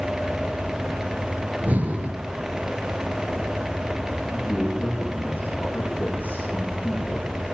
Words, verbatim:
You look at me, all the bits on people.